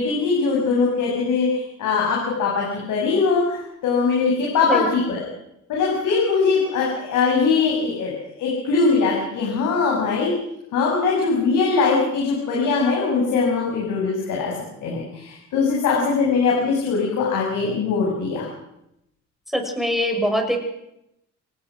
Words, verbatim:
बेटी थी जो तो लोग कहते थे अ, आप तो पापा की परी हो, तो मैंने लिखे पापा की पर। मतलब फिर मुझे अ अ, ये अ, एक क्लू मिला कि हाँ भाई, हम ना जो रियल लाइफ की जो परियाँ हैं उनसे हम इंट्रोड्यूस करा सकते हैं। तो उस हिसाब से फिर मैंने अपनी स्टोरी को आगे मोड़ दिया। सच में ये बहुत एक